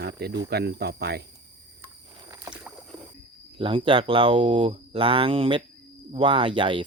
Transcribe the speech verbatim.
ครับเดี๋ยวดูกันต่อไปหลังจากเราล้างเม็ดว่าใหญ่